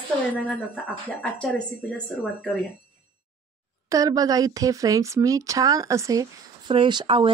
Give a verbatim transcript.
वेळ न घालवता आपल्या आजच्या रेसिपीला सुरुवात करूया। तर बघा इथे फ्रेंड्स मी छान असे फ्रेश आवळे